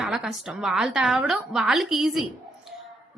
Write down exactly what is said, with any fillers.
చాలా కష్టం. వాళ్ళు తేవడం వాళ్ళకి ఈజీ,